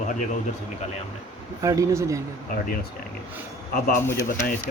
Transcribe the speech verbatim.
हर जगह उधर से निकाले हमने। आर्डिनो से जाएंगे आर्डिनो से जाएंगे अब आप मुझे बताएं इसके